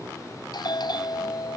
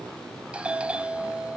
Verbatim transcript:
(no speech)